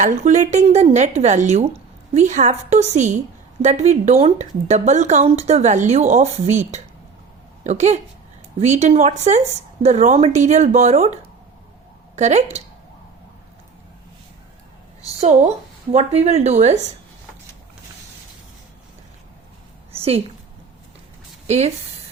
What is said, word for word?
calculating the net value, we have to see that we don't double count the value of wheat. Okay? Wheat in what sense? The raw material borrowed. Correct? So, what we will do is, see, if